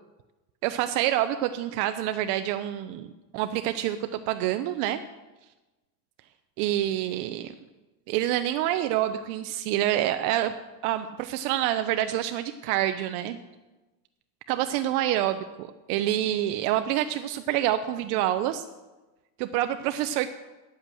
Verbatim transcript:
Eu faço aeróbico aqui em casa, na verdade é um, um aplicativo que eu tô pagando, né? E ele não é nem um aeróbico em si, ele é, é- a professora, na na verdade, ela chama de cardio, né? Acaba sendo um aeróbico. Ele é um aplicativo super legal com videoaulas, que o próprio professor